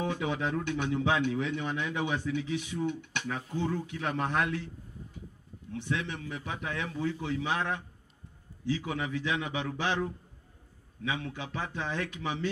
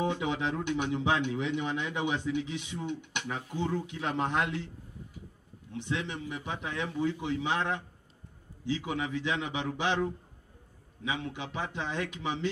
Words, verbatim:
wote watarudi manyumbani. Wenye wanaenda Uasin Gishu, Nakuru, kila mahali, mseme mmepata Embu iko imara, iko na vijana barubaru, na mkapata hekima mingi.